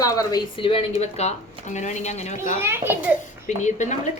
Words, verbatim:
Flower വേസിൽ വേണമെങ്കിൽ വെക്കാം, അങ്ങനെ വേണമെങ്കിൽ അങ്ങനെ വെക്കാം. പിന്നെ ഇപ്പം നമ്മൾ